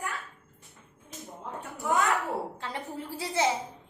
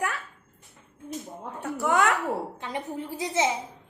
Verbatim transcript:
Teko. Karena bulu gede.